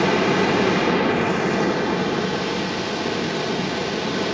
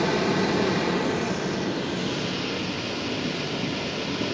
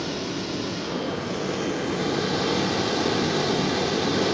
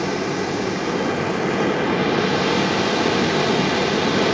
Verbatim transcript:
(no speech)